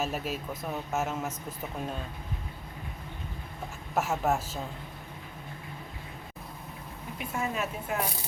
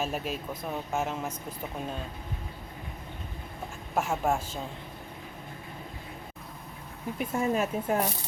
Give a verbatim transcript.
Lalagay ko. So, parang mas gusto ko na pa pahaba siya. Umpisahan natin sa